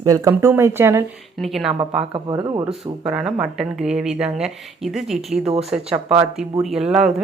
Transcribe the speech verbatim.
Welcome to my channel. இன்றைக்கி நாம் பார்க்க போகிறது ஒரு சூப்பரான மட்டன் கிரேவி தாங்க. இது இட்லி, தோசை, சப்பாத்தி, பூரி எல்லா இதுவுமே